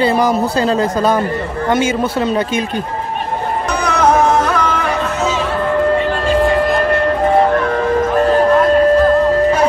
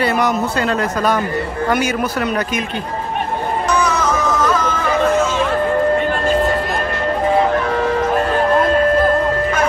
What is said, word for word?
इमाम हुसैन अलैहिस्सलाम अमीर मुस्लिम नकील की